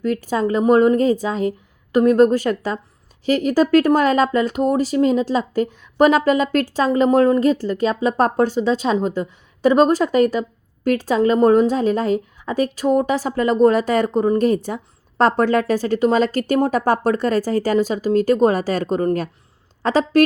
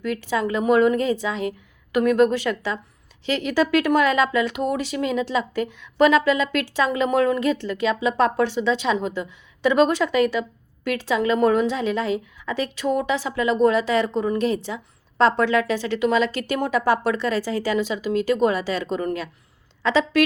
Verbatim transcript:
पीठ चांगलं मळून घ्यायचं आहे। तुम्ही बघू शकता हे इथं पीठ मळायला आपल्याला थोडीशी मेहनत लागते, पण आपल्याला पीठ चांगलं मळून घेतलं की आपलं पापडसुद्धा छान होतं। तर बघू शकता इथं पीठ चांगलं मळून झालेलं आहे। आता एक छोटासा आपल्याला गोळा तयार करून घ्यायचा पापड लाटण्यासाठी। तुम्हाला किती मोठा पापड करायचा आहे त्यानुसार तुम्ही इथे गोळा तयार करून घ्या। आता पीठ